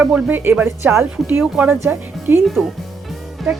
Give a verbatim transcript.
বলবে এবারে চাল ফুটিয়েও করা যায়, কিন্তু এটা